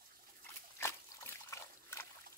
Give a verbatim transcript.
(no speech)